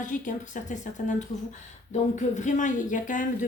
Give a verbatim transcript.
Hein, pour certains, certains d'entre vous. Donc vraiment il y a quand même de